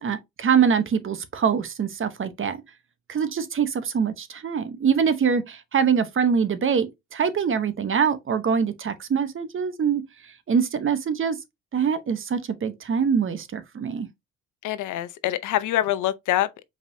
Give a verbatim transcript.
uh, comment on people's posts and stuff like that because it just takes up so much time. Even if you're having a friendly debate, typing everything out or going to text messages and instant messages, that is such a big time waster for me. It is. It have you ever looked up